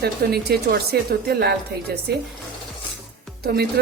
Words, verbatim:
તો નીચે ચોટશે તો તે લાલ થઈ જશે. તો મિત્રો